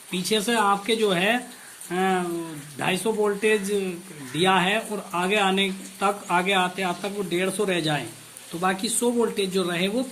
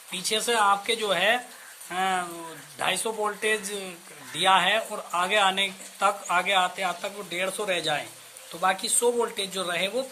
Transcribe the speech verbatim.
पीछे से आपके जो है ढाई सौ वोल्टेज दिया है और आगे आने तक आगे आते आते वो डेढ़ सौ रह जाए तो बाकी सौ वोल्टेज जो रहे वो